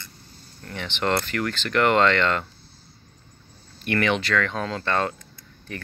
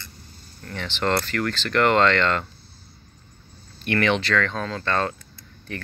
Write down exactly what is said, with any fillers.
Yeah, so a few weeks ago I uh, emailed Jerry Halm about